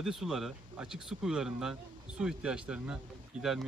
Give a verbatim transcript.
Vadi suları açık su kuyularından su ihtiyaçlarını gidermeye